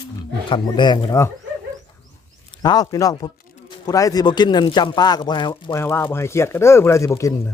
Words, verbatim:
ขันหมดแดงไปเนาะเอาพี่น้องผู้ใดที่บ่กินนั่นจำป้ากับบ่ให้บ่ให้ว่าบ่ให้เครียดก็เด้อผู้ใดที่บ่กิน